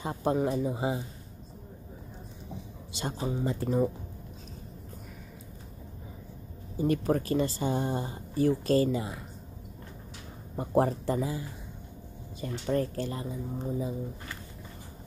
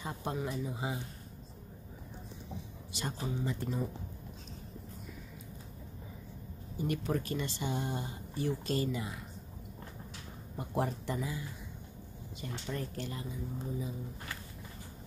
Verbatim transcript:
Sapang ano ha, sapang matino. Hindi porke na sa U K na makwarta na, siyempre kailangan mo nang